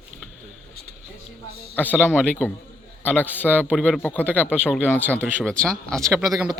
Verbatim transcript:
আসসালামু আলাইকুম। আলাক্সা পরিবারের পক্ষ থেকে আপনাদের সকলকে জানাচ্ছি আন্তরিক শুভেচ্ছা। আজকে আপনাদেরকে আমরা